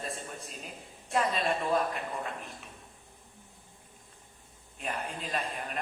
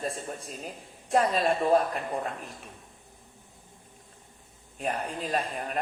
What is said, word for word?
Sebut sini, janganlah doakan orang itu. Ya, inilah yang